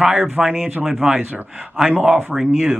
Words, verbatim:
retired financial advisor, I'm offering you